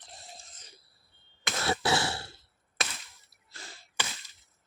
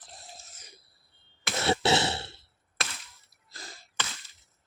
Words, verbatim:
(no speech)